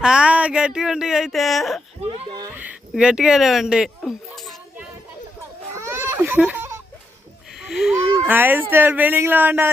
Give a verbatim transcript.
గట్టిగా ఉండి అయితే గట్టిగానే ఉండి హై స్టైల్ బిల్డింగ్ లో ఉండాలి.